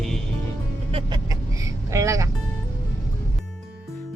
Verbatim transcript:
कळलं का?